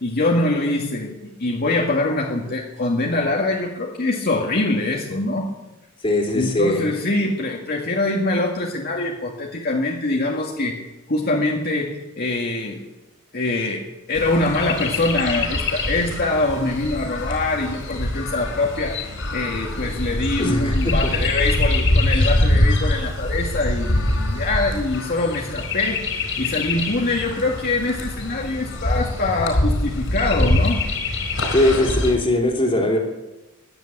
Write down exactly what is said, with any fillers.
y yo no lo hice y voy a pagar una conte- condena larga, yo creo que es horrible eso, ¿no? Sí, sí, sí. Entonces sí, pre- prefiero irme al otro escenario hipotéticamente, digamos que justamente eh, eh, era una mala persona esta, esta o me vino a robar y yo por defensa propia eh, pues le di un bate de béisbol con el bate de béisbol en la cabeza y ya, y solo me escapé y salí impune. Yo creo que en ese escenario está hasta justificado, ¿no? Sí, sí, sí, sí, en este escenario